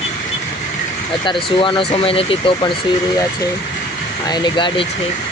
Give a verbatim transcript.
અત્યારે સુવાનો સમય નથી તો પણ સૂઈ રહ્યા છે. આ એની ગાડી છે.